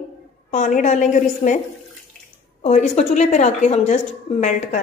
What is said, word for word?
पानी डालेंगे और इसमें और इसको चूल्हे पे रख के हम जस्ट मेल्ट कर